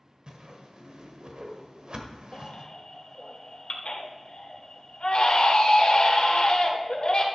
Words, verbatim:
(no speech)